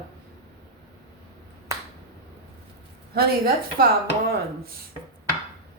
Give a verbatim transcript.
Honey, that's five wands.